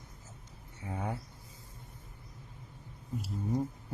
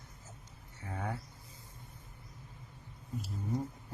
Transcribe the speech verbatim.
ขาอือหือ